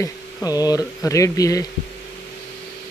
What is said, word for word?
और रेड भी है।